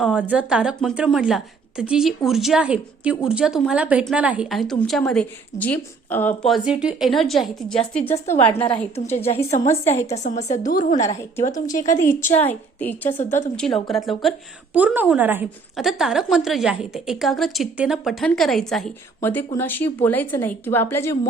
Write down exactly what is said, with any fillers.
जर तारक मंत्र म्हणला तर ती जी ऊर्जा आहे ती ऊर्जा तुम्हाला भेटणार आहे आणि तुमच्यामध्ये जी पॉझिटिव्ह एनर्जी आहे ती जास्तीत जास्त वाढणार आहे. तुमच्या ज्याही समस्या आहेत त्या समस्या दूर होणार आहे किंवा तुमची एखादी इच्छा आहे ती इच्छा सुद्धा तुमची लवकरात लवकर पूर्ण होणार आहे. आता तारक मंत्र जे आहे ते एकाग्र चित्तेनं पठण करायचं आहे. मध्ये कुणाशी बोलायचं नाही किंवा आपल्या जे